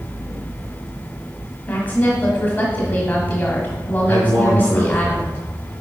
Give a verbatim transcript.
Maxinev looked reflectively about the yard, while Max nervously added,